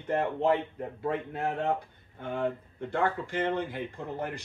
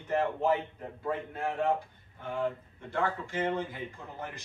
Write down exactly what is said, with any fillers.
that white, that brighten that up. Uh, the darker paneling, hey, put a lighter